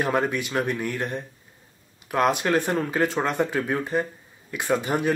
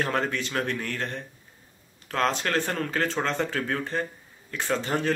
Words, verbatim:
हमारे बीच में अभी नहीं रहे, तो आज का लेसन उनके लिए छोटा सा ट्रिब्यूट है, एक श्रद्धांजलि।